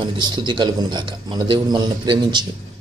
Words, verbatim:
మనకి స్తుతి కలుగును గాక. మన దేవుడు మనల్ని ప్రేమించి